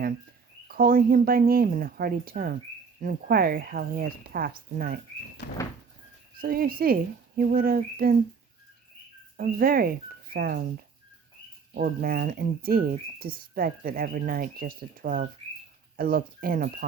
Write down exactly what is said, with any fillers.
him, calling him by name in a hearty tone, and inquired how he had passed the night. So you see, he would have been a very profound old man indeed to suspect that every night just at twelve I looked in upon